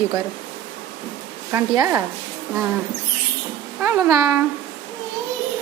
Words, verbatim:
உட்காரு காண்டியா ஆ அவ்வளோதான்